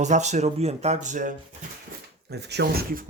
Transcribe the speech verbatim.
Bo zawsze robiłem tak, że w książki